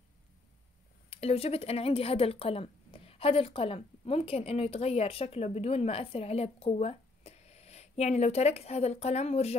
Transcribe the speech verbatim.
لو جبت أنا عندي هذا القلم، هذا القلم ممكن إنه يتغير شكله بدون ما أثر عليه بقوة. يعني لو تركت هذا القلم ورجع